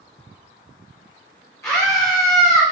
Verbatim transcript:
(no speech)